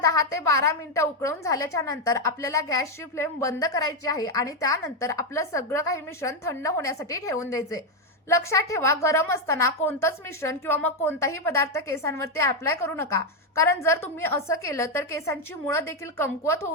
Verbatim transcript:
दहा ते बारा मिनिटं उकळून झाल्याच्या नंतर आपल्याला गॅसची फ्लेम बंद करायची आहे आणि त्यानंतर आपलं सगळं काही मिश्रण थंड होण्यासाठी ठेवून द्यायचे। लक्षात ठेवा, गरम असताना कोणतंच मिश्रण किंवा मग कोणताही पदार्थ केसांवरती अप्लाय करू नका, कारण जर तुम्ही असं केलं तर केसांची मुळं देखील कमकुवत होऊ